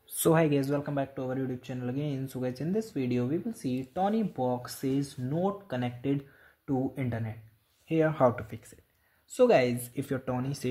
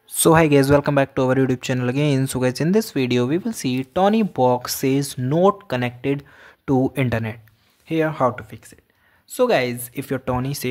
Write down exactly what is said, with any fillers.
So hi guys, welcome back to our YouTube channel again. So guys, in this video we will see Tonybox says not connected to internet. Here how to fix it. So guys, if your Tony says